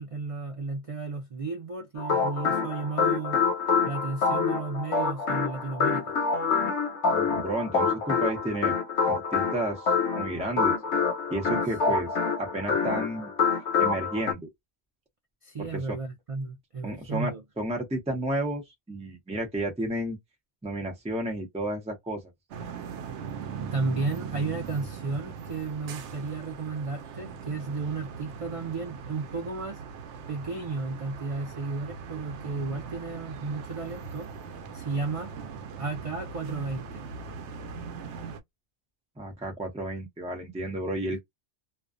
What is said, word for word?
en la, en la entrega de los Billboard y, y eso ha llamado la atención de los medios en Latinoamérica. Bro, entonces tu país tiene artistas muy grandes y eso que pues apenas están emergiendo. Sí, porque es son, verdad, están son, son, son artistas nuevos y mira que ya tienen nominaciones y todas esas cosas. También hay una canción que me gustaría recomendarte, que es de un artista también un poco más pequeño en cantidad de seguidores, pero que igual tiene mucho talento. Se llama A K cuatrocientos veinte. A K cuatrocientos veinte, vale, entiendo, bro. ¿Y él